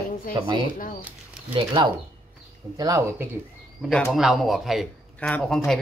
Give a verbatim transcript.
สมัยเด็กเล่าผมจะเล่าตะกี้มันเจ้าของเรามาออกไทยเอาของไทย